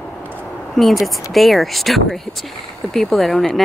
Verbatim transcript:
means it's their storage. The people that own it now.